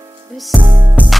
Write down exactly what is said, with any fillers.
Peace.